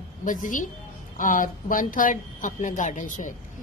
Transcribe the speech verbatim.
बजरी और one third अपना गार्डन शॉइल।